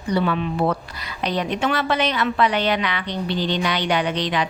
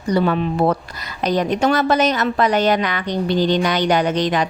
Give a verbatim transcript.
lumambot. Ayan, ito nga pala yung ampalaya na aking binili na ilalagay natin